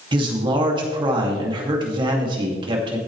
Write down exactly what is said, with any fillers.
His large pride and hurt vanity kept him